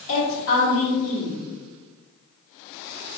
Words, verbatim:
H R V E